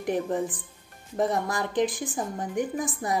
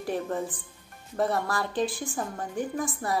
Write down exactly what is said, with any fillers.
tables बघा मार्केटशी संबंधित नसणार